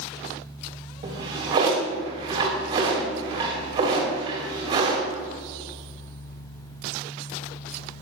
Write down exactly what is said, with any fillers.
(no speech)